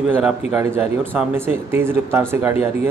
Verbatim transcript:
अगर आपकी गाड़ी जा रही है और सामने से तेज़ रफ्तार से गाड़ी आ रही है